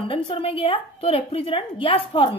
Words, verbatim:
condenser में गया तो रेफ्रिजरेंट गैस फॉर्म